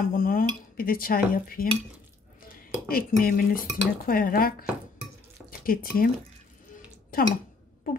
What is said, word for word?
Bunu bir de çay yapayım. Ekmeğimin üstüne koyarak tüketeyim. Tamam. Bu